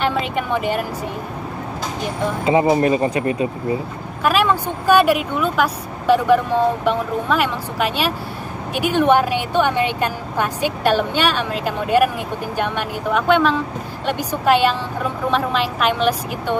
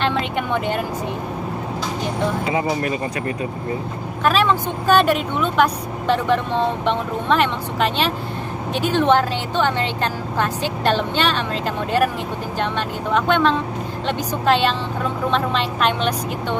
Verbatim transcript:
American modern sih, gitu. Kenapa memilih konsep itu? Karena emang suka dari dulu pas baru-baru mau bangun rumah emang sukanya. Jadi luarnya itu American klasik, dalamnya American modern, ngikutin zaman gitu. Aku emang lebih suka yang rumah-rumah yang timeless gitu.